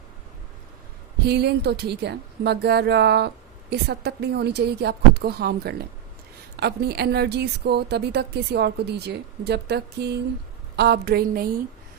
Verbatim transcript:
Healing तो ठीक है, मगर इस हद तक नहीं होनी चाहिए कि आप खुद को हार्म कर लें। अपनी एनर्जीज़ को तभी तक किसी और को दीजिए जब तक कि आप ड्रेन नहीं